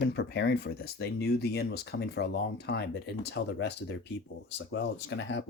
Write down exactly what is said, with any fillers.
been preparing for this. They knew the end was coming for a long time, but didn't tell the rest of their people. It's like, well, it's going to happen.